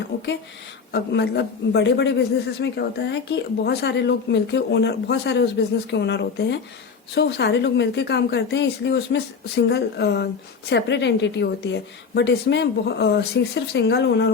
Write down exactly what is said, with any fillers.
Okay. अब मतलब बड़े बड़े बिजनेसेस में क्या होता है कि बहुत सारे लोग मिलके ओनर, बहुत सारे उस बिजनेस के ओनर होते हैं, सो so, सारे लोग मिलके काम करते हैं, इसलिए उसमें सिंगल सेपरेट एंटिटी होती है। बट इसमें सिर्फ सिंगल ओनर